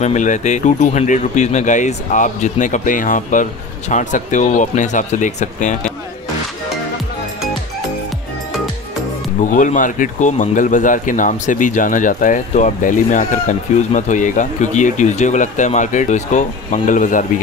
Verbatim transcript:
में मिल रहे थे टू टू हंड्रेड रुपीज़ में। गाइज आप जितने कपड़े यहाँ पर छांट सकते हो वो अपने हिसाब से देख सकते हैं। भूगोल मार्केट को मंगल बाज़ार के नाम से भी जाना जाता है, तो आप दिल्ली में आकर कंफ्यूज मत होइएगा, क्योंकि ये ट्यूसडे को लगता है मार्केट, तो इसको मंगल बाज़ार भी